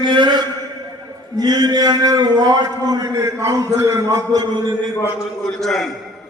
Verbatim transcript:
ইউনিয়নের ওয়ার্ড কমিটির কাউন্সিলের মাধ্যমে নির্বাচন করেছেন।